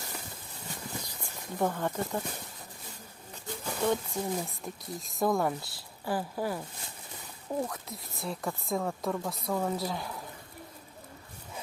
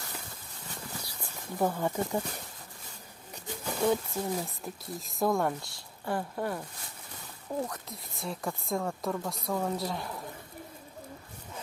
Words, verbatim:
Багато так. Хто це у нас такий? Соланж. Ага. Ух ти, яка ціла торба Соланжа.